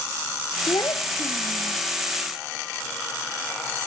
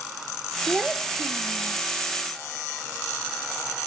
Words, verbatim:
Yes.